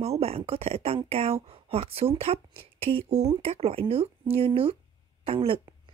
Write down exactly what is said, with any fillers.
Máu bạn có thể tăng cao hoặc xuống thấp khi uống các loại nước như nước tăng lực,